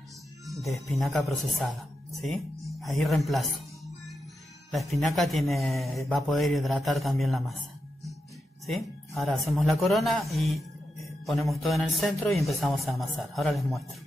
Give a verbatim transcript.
de espinaca procesada, ¿sí? Ahí reemplazo. La espinaca tiene, va a poder hidratar también la masa, ¿sí? Ahora hacemos la corona y ponemos todo en el centro y empezamos a amasar. Ahora les muestro.